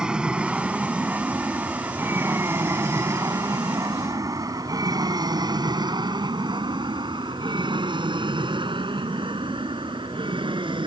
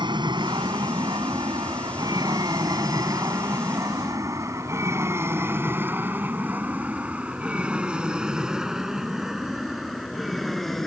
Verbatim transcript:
(no speech)